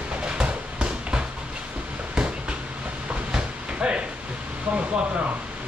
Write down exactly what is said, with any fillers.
Hey, come and fuck down.